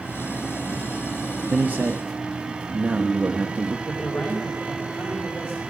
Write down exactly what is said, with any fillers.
Then he said, now you will have to look at the right.